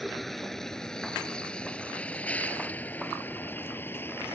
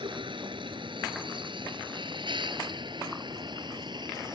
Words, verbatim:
(no speech)